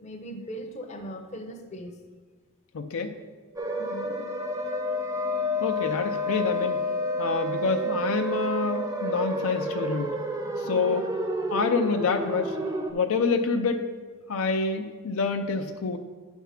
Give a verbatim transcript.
maybe built to um, uh, fill the space. Okay. Mhm. Okay, that explains. I mean, uh, because I'm a non-science student, so I don't know that much. Whatever little bit I learned in school,